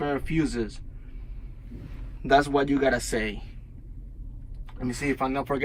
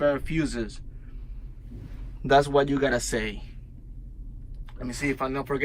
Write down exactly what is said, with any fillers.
spare fuses. That's what you gotta say. Let me see if I'm not forgetting.